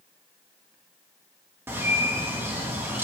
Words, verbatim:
(no speech)